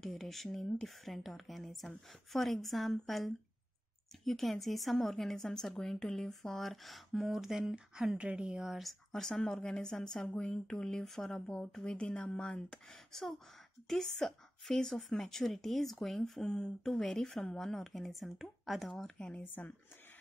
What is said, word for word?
duration in different organisms. For example, you can see some organisms are going to live for more than one hundred years, or some organisms are going to live for about within a month. So this phase of maturity is going to vary from one organism to other organism.